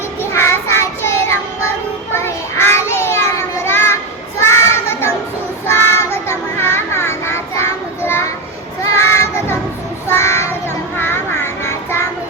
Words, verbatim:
इतिहासाचे रंगरूप हे आले या नगरा, स्वागतम सुस्वागतम हा मानाचा मुजरा, स्वागतम सुस्वागतम हा मानाचा मुजरा.